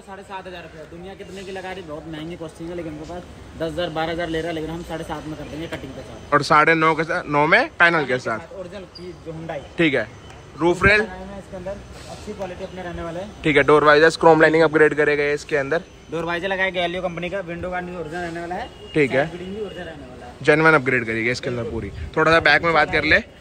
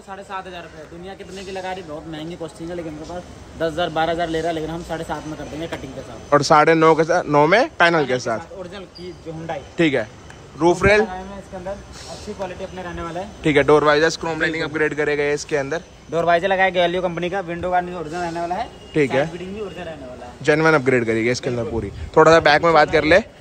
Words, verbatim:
साढ़े सात हज़ार रुपये दुनिया कितने की लगा रही, बहुत महंगी कॉस्टिंग है, लेकिन उनके पास दस हज़ार बारह हज़ार ले रहा है, लेकिन हम साढ़े सात में कर देंगे कटिंग के साथ। और साढ़े नौ के साथ, नौ में पैनल के साथ ओरिजिनल की जो हुंडई। ठीक है, रूफ रेल इसके अंदर अच्छी क्वालिटी अपने रहने वाला है। ठीक है, door visor Chrome lining upgrade करे गए इसके अंदर। डोर वाइजर लगाया गैलियो कंपनी का, विंडो गार्ड ओरिजिनल रहने वाला है। ठीक है, जेन्युइन अपग्रेड करी गई इसके अंदर पूरी। थोड़ा सा बैक में बात कर ले।